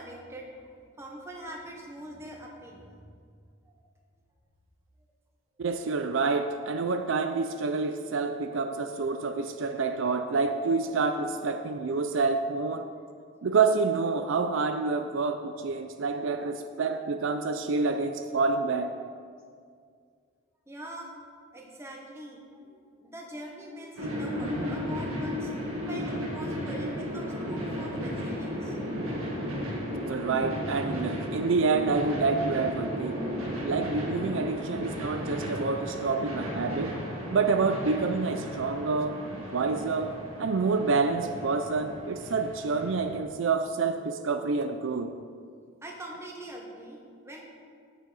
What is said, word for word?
affected, harmful habits lose their appeal. Yes, you're right. And over time, the struggle itself becomes a source of strength, I thought. Like you start respecting yourself more because you know how hard you have worked to change. Like that respect becomes a shield against falling back. Yeah, exactly. The journey builds in the upon one's when impossible becomes proof of resilience. So right, and in the end, I would like to add one thing. Like removing addiction is not just about stopping a habit, but about becoming a stronger, wiser, and more balanced person. It's a journey I can say of self-discovery and growth. I completely agree. When